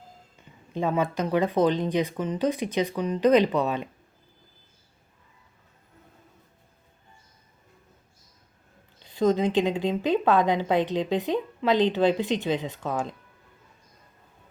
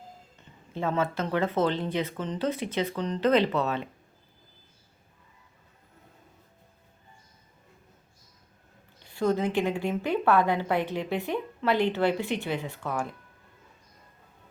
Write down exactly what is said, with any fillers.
ఇలా మొత్తం కూడా ఫోల్డింగ్ చేసుకుంటూ స్టిచ్ చేసుకుంటూ వెళ్ళిపోవాలి. సూదిని కిందకి దింపి పాదాన్ని పైకి లేపేసి మళ్ళీ ఇటువైపు స్టిచ్ వేసేసుకోవాలి.